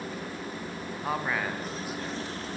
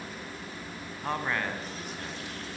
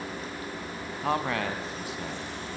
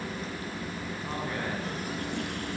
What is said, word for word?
Comrades